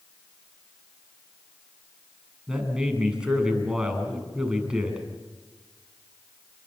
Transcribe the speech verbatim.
That made me fairly wild, it really did.